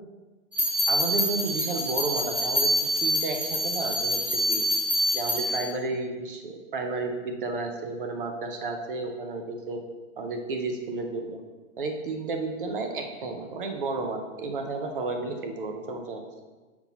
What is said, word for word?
আমাদের কিন্তু বিশাল বড় মাঠ আছে, আমাদের তিনটা একসাথে না, যে হচ্ছে কি যে আমাদের প্রাইমারি প্রাইমারি বিদ্যালয় আছে, ওখানে মাদ্রাসা আছে, ওখানে হচ্ছে আমাদের কেজি স্কুলের জন্য, মানে এই তিনটা বিদ্যালয় একটাই মাঠ, অনেক বড় মাঠ। এই মাঠে আমরা সবাই মিলে খেলতে পারবো, সমস্যা নেই।